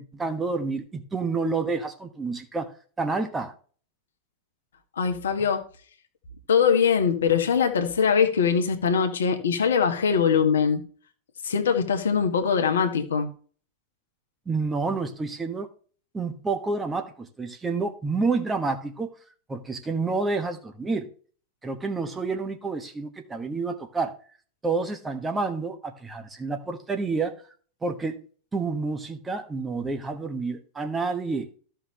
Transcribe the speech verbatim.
intentando dormir y tú no lo dejas con tu música tan alta. Ay, Fabio, todo bien, pero ya es la tercera vez que venís esta noche y ya le bajé el volumen. Siento que está siendo un poco dramático. No, no estoy siendo un poco dramático, estoy siendo muy dramático porque es que no dejas dormir. Creo que no soy el único vecino que te ha venido a tocar. Todos están llamando a quejarse en la portería porque tu música no deja dormir a nadie.